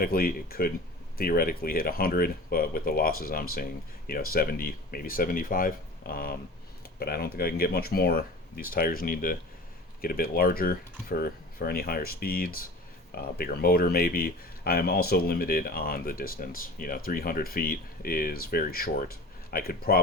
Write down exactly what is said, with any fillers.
it could theoretically hit one hundred, but with the losses I'm seeing, you know, seventy, maybe seventy-five. Um, but I don't think I can get much more. These tires need to get a bit larger for, for any higher speeds, uh, bigger motor maybe. I'm also limited on the distance. You know, three hundred feet is very short. I could probably